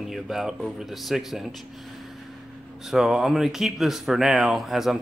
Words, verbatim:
you about over the six inch. So I'm going to keep this for now as I'm